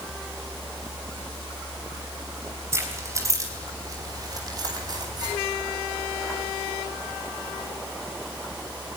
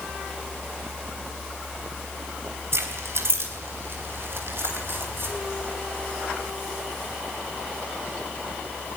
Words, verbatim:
(no speech)